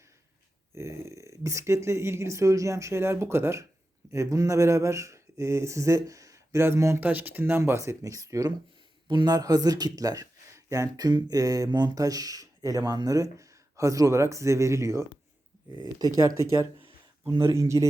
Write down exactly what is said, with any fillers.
E, bisikletle ilgili söyleyeceğim şeyler bu kadar. E, bununla beraber e, size biraz montaj kitinden bahsetmek istiyorum. Bunlar hazır kitler. Yani tüm e, montaj elemanları hazır olarak size veriliyor. E, teker teker bunları inceleyip